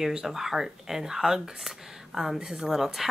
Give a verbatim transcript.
years of heart and hugs. Um, this is a little